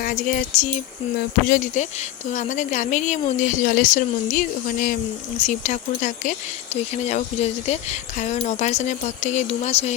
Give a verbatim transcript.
আজকে যাচ্ছি পুজো দিতে। তো আমাদের গ্রামেরই মন্দির আছে, জলেশ্বর মন্দির, ওখানে শিব ঠাকুর থাকে। তো এখানে যাবো পুজো দিতে, কারণ অপারেশনের পর থেকে দু মাস হয়ে